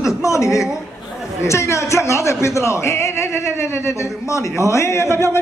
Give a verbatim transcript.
မှားနေတယ်ချိန်နဲ့အချက်၅၀ပေးသလားအေးအေးအေးအေးအေးမားနေတယ်ဟေး